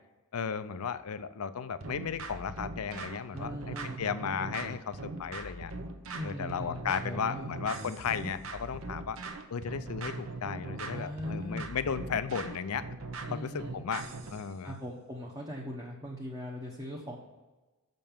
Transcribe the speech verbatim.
เออ เหมือนว่า เออ ร เราต้องแบบไม่ ไม่ได้ของราคาแพง อะไรเงี้ย เหมือนว่าให้ไปเตรียมมาให้ ให้เขาเซอร์ไพรส์ อะไรเงี้ย เออ แต่เราอะกลายเป็นว่า เหมือนว่าคนไทยไง เราก็ต้องถามว่า เออ จะได้ซื้อให้ถูกใจ เราจะได้แบบ เออ ไม่ ไม่โดนแฟนบ่น อย่างเงี้ย ความรู้สึกผมอะ เออ อา ผม ผมอะเข้าใจคุณนะ บางทีเวลาเราจะซื้อของ